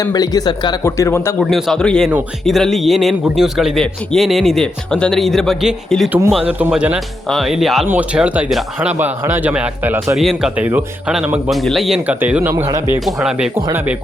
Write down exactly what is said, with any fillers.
ಬೆಳಿಗ್ಗೆ ಸರ್ಕಾರ ಕೊಟ್ಟಿರುವಂಥ ಗುಡ್ ನ್ಯೂಸ್ ಆದರೂ ಏನು, ಇದರಲ್ಲಿ ಏನೇನು ಗುಡ್ ನ್ಯೂಸ್ಗಳಿದೆ, ಏನೇನಿದೆ ಅಂತಂದರೆ ಇದ್ರ ಬಗ್ಗೆ ಇಲ್ಲಿ ತುಂಬ ಅಂದರೆ ತುಂಬ ಜನ ಇಲ್ಲಿ ಆಲ್ಮೋಸ್ಟ್ ಹೇಳ್ತಾ ಇದ್ದೀರಾ, ಹಣ ಬ ಹಣ ಜಮೆ ಆಗ್ತಾ ಇಲ್ಲ ಸರ್, ಏನು ಕತೆ ಇದು, ಹಣ ನಮಗೆ ಬಂದಿಲ್ಲ, ಏನು ಕತೆ ಇದು, ನಮ್ಗೆ ಹಣ ಬೇಕು ಹಣ ಬೇಕು ಹಣ ಬೇಕು